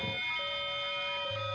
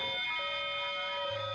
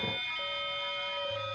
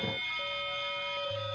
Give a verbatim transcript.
(no speech)